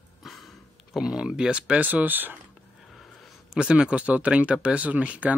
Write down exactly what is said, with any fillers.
como diez pesos. Este me costó treinta pesos mexicanos.